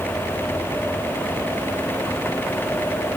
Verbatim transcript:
(no speech)